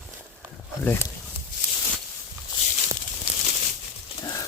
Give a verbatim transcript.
원래